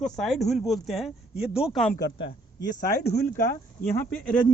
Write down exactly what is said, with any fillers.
इसको side wheel बोलते हैं। ये दो काम करता है। ये साइड व्हील का यहाँ पे अरेंजमेंट